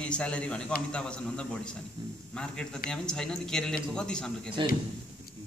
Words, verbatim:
salary भनेको अमिताभ बच्चन भन्दा बढी छ नि मार्केट त त्यहाँ पनि छैन नि केरेलियनको कति छन् र के